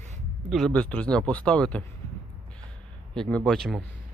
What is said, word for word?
Дуже швидко зняв поставити, як ми бачимо.